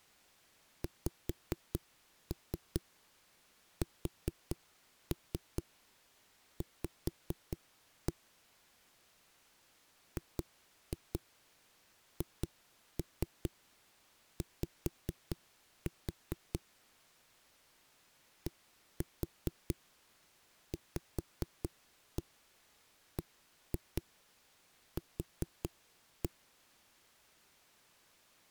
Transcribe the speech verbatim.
(no speech)